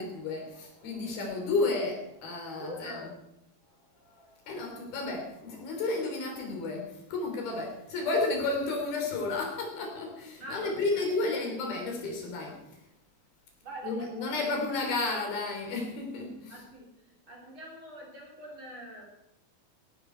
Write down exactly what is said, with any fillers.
due, quindi siamo due a zero. Eh no, tu, vabbè, tu ne hai indovinate due. Comunque vabbè, se vuoi te ne conto una sola. No, le prime due le hai, vabbè, lo stesso, dai. Non, non è proprio una gara, dai.